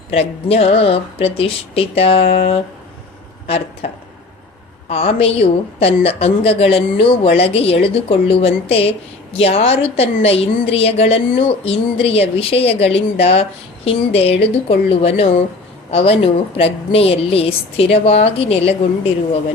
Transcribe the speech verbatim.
ಪ್ರಜ್ಞಾ ಪ್ರತಿಷ್ಠಿತ. ಅರ್ಥ: ಆಮೆಯು ತನ್ನ ಅಂಗಗಳನ್ನು ಒಳಗೆ ಎಳೆದುಕೊಳ್ಳುವಂತೆ ಯಾರು ತನ್ನ ಇಂದ್ರಿಯಗಳನ್ನು ಇಂದ್ರಿಯ ವಿಷಯಗಳಿಂದ ಹಿಂದೆ ಎಳೆದುಕೊಳ್ಳುವನೋ ಅವನು ಪ್ರಜ್ಞೆಯಲ್ಲಿ ಸ್ಥಿರವಾಗಿ ನೆಲೆಗೊಂಡಿರುವವನು.